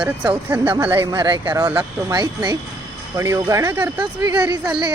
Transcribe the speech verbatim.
तर चौथ्यांदा मला एम आर आय करावा लागतो माहीत नाही, पण योगा न करताच मी घरी चालले.